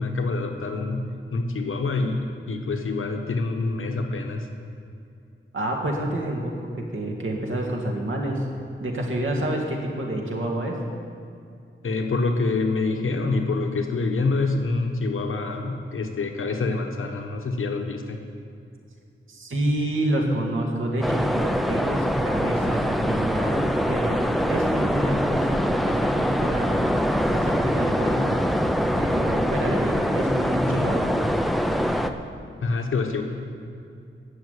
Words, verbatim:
Acabo de adoptar un, un chihuahua y, y pues igual tiene un mes apenas. Ah, pues no tiene poco que, te, que empezaste con los animales. ¿De casualidad sabes qué tipo de chihuahua es? Eh, por lo que me dijeron y por lo que estuve viendo, es un chihuahua, este, cabeza de manzana. No sé si ya los viste. Sí, los conozco. De hecho, tengo amigos que son propietarios de, de estos animalitos y este, generalmente pues son bien chihuahuas. Ajá, es que los chihuahuas